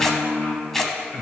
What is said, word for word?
(no speech)